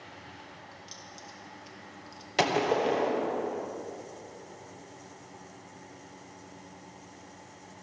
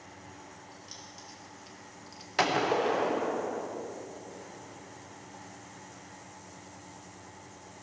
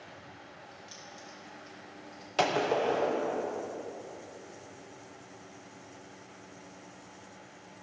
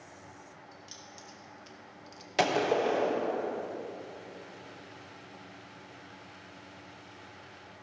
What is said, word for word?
(no speech)